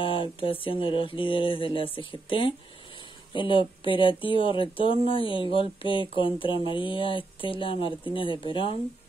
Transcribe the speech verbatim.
La actuación de los líderes de la C G T, el operativo Retorno y el golpe contra María Estela Martínez de Perón.